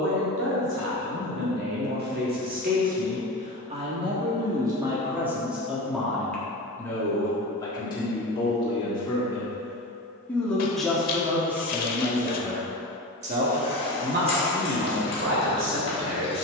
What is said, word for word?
So it does happen when a name or face escapes me, I never lose my presence of mind. No, I continue boldly and firmly. You look just about the same as ever. So, must be my private secretary